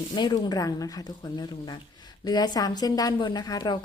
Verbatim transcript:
ไม่รุงรังนะคะทุกคนไม่รุงรังเหลือสามเส้นด้านบนนะคะเรา